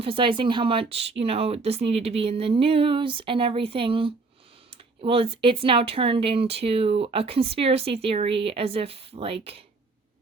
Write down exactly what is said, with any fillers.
emphasizing how much, you know, this needed to be in the news and everything. Well, it's it's now turned into a conspiracy theory, as if, like,